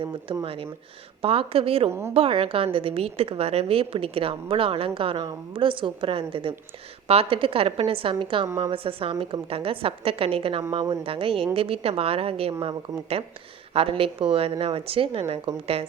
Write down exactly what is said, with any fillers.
முத்துமாரியம்மன் பார்க்கவே ரொம்ப அழகாக இருந்தது. வீட்டுக்கு வரவே பிடிக்கிற அவ்வளோ அலங்காரம், அவ்வளோ சூப்பராக இருந்தது. பார்த்துட்டு கருப்பண்ணசாமிக்கு அமாவாசை சாமி கும்பிட்டாங்க. சப்த கன்னிகன் அம்மாவும் இருந்தாங்க. எங்கள் வீட்டை வாராகி அம்மாவை கும்பிட்டேன். அரளிப்பூ அதெல்லாம் வச்சு நான் கும்பிட்டேன்.